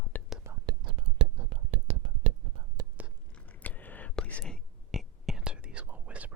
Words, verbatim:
mountains, mountains, mountains, mountains, mountains. Please a a answer these while whispering.